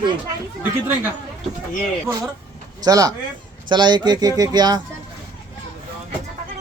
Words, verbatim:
चला चला एक एक एक एक या